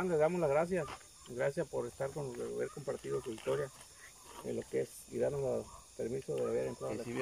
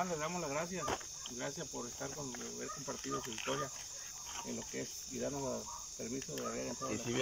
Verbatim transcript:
Les damos las gracias, gracias por estar con, haber compartido su historia en lo que es y darnos el permiso de haber entrado.